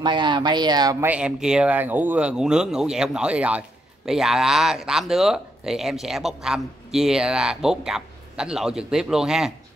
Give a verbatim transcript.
mấy mấy mấy em kia ngủ ngủ nướng ngủ dậy không nổi rồi. Bây giờ tám đứa thì em sẽ bốc thăm chia ra bốn cặp đánh lộ trực tiếp luôn ha.